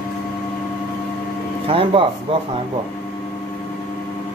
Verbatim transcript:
खाएं बा, सुबह खाएं बा।